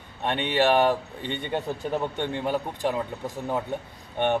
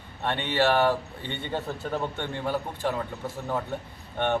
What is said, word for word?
आणि ही जी काय स्वच्छता बघतोय मी, मला खूप छान वाटलं, प्रसन्न वाटलं.